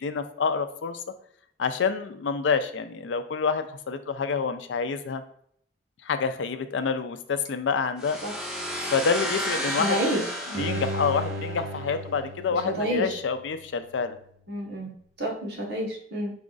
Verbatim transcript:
لينا في أقرب فرصة عشان ما نضيعش، يعني لو كل واحد حصلت له حاجة هو مش عايزها، حاجة خيبت أمله واستسلم بقى عندها، فده اللي بيفرق بين مش واحد هنعيش. بينجح آه، واحد بينجح في حياته بعد كده مش وواحد ما بيعيشش هتعيش. أو بيفشل فعلًا. إمم، إمم. صح، مش هتعيش. إمم.